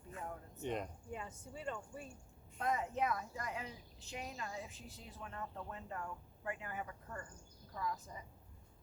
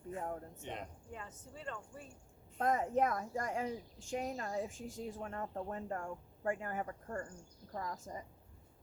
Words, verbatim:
be out and stuff. Yeah. Yeah, see, we don't, we, but yeah, and Shayna, if she sees one out the window, right now I have a curtain across it.